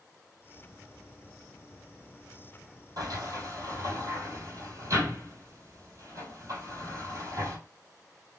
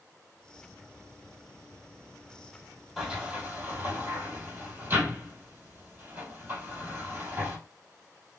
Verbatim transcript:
(no speech)